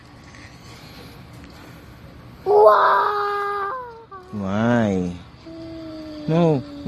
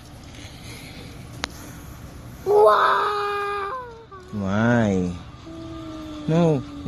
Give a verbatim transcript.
Wow! Wow! No!